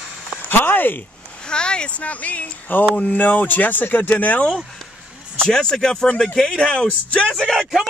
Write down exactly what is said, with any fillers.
Hi! Hi, it's not me. Oh no, Jessica Donnell? Jessica from the Gatehouse! Jessica, come on!